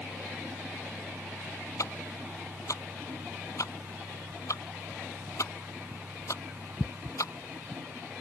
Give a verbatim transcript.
(no speech)